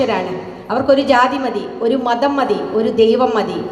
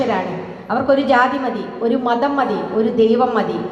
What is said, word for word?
അവർക്കൊരു ജാതി മതി, ഒരു മതം മതി, ഒരു ദൈവം മതി.